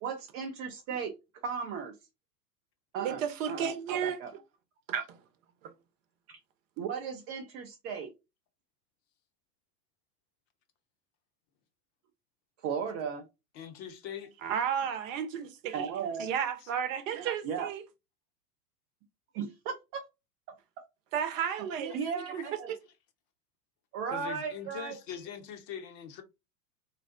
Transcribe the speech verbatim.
What's interstate commerce? Uh, Did the food uh, get here? What is interstate? Florida. Interstate? Ah, interstate. Uh, yeah, Florida interstate. Yeah. The highway. Yeah. Right, there's, inter right. There's interstate and intra.